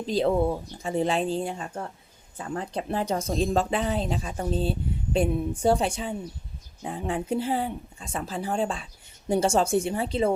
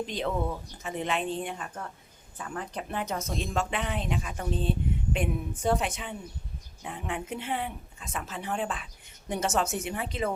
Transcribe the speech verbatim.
วิดีโอนะคะหรือไลน์นี้นะคะก็สามารถแคปหน้าจอส่งอินบ็อกซ์ได้นะคะตรงนี้เป็นเสื้อแฟชั่นนะงานขึ้นห้างนะคะ สามพันห้าร้อย บาทหนึ่งกระสอบสี่สิบห้ากิโล